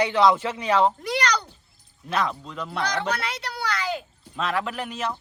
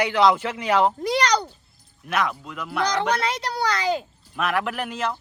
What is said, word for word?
તો આવશો કે નહીં આવો? નહીં આવું. ના બુધો મારા બદલે નહીં તો હું આએ. મારા બદલે નહીં આવો.